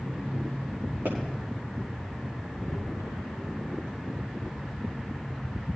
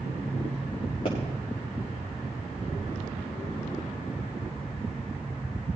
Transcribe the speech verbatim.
(no speech)